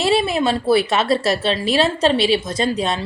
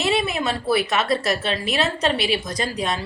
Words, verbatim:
मेरे में मन को एकाग्र कर कर निरंतर मेरे भजन ध्यान